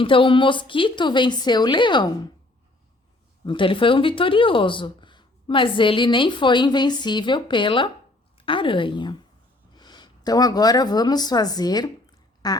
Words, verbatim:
Então, o mosquito venceu o leão. Então, ele foi um vitorioso. Mas ele nem foi invencível pela aranha. Então, agora vamos fazer a